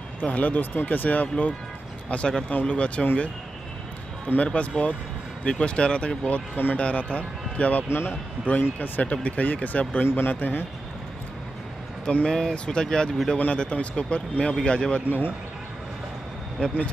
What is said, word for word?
तो हेलो दोस्तों, कैसे हैं आप लोग? आशा करता हूँ आप लोग अच्छे होंगे। तो मेरे पास बहुत रिक्वेस्ट आ रहा था कि बहुत कमेंट आ रहा था कि आप अपना ना ड्राइंग का सेटअप दिखाइए, कैसे आप ड्राइंग बनाते हैं। तो मैं सोचा कि आज वीडियो बना देता हूँ इसके ऊपर। मैं अभी गाज़ियाबाद में हूँ। मैं अपनी